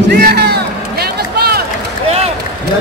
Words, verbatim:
Yeah!